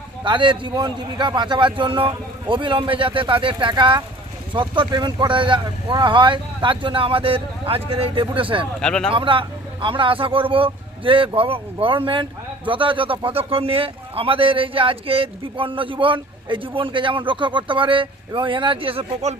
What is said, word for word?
তাদের জীবন জীবিকা বাঁচাবার জন্য অবিলম্বে যাতে তাদের টাকা সত্তর পেমেন্ট করা করা হয়, তার জন্য আমাদের আজকের এই ডেপুটেশন। আমরা আমরা আশা করব যে গভর্নমেন্ট যথাযথ পদক্ষেপ নিয়ে আমাদের এই যে আজকে বিপন্ন জীবন, এই জীবনকে যেমন রক্ষা করতে পারে এবং এনআরজিএস প্রকল্প